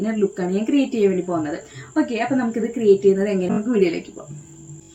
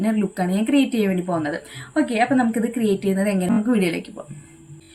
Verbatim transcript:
ലുക്കാണ് ഞാൻ ക്രിയേറ്റ് ചെയ്യാൻ വേണ്ടി പോകുന്നത്. ഓക്കെ, അപ്പോൾ നമുക്കിത് ക്രിയേറ്റ് ചെയ്യുന്നത് എങ്ങനെ നമുക്ക് വീഡിയോയിലേക്ക് പോകാം.